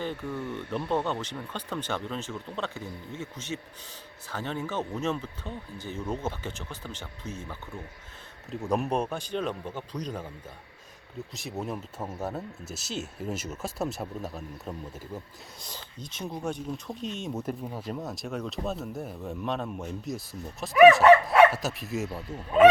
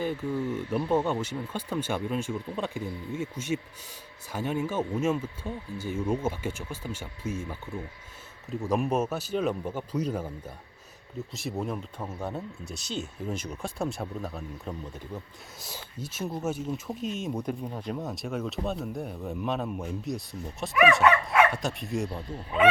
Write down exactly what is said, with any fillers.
그 넘버가 보시면 커스텀샵 이런 식으로 동그랗게 되어 있는, 이게 구십사 년인가 오 년부터 이제 이 로고가 바뀌었죠. 커스텀샵 V 마크로. 그리고 넘버가 시리얼 넘버가 V로 나갑니다. 그리고 구십오 년부터인가는 이제 C 이런 식으로 커스텀샵으로 나가는 그런 모델이고요. 이 친구가 지금 초기 모델이긴 하지만 제가 이걸 쳐봤는데 웬만한 뭐 엠비에스 뭐 커스텀샵 갖다 비교해봐도